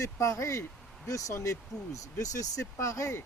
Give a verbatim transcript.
séparer de son épouse, de se séparer